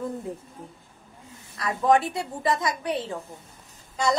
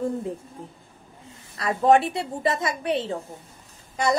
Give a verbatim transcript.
দেখতে, আর বডিতে বুটা থাকবে এইরকম।